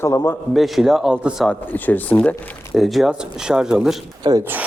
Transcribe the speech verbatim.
ortalama beş ila altı saat içerisinde cihaz şarj alır. Evet.